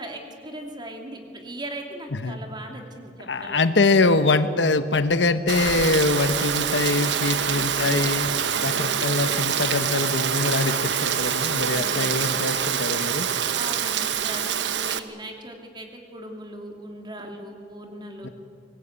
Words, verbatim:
Experience అయింది. Year అయితే నాకు చాలా బా నచ్చింది అ చెప్పాలంటే. అంటే వంట పండగంటే వంటలుంటాయి, స్వీట్లుంటాయి, రకరకాల పిండి పదార్థాలు గుమగుమలాడే చెప్తారు కదండీ! మరి అట్లా ఏమైనా చేసుకుంటారా మీరు? అవునండి. ప్రతి వినాయక చవితికైతే కుడుములు, ఉండ్రాళ్ళు, పూర్ణాలు